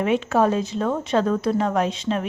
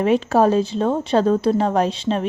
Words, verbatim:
private కాలేజీలో చదువుతున్న వైష్ణవి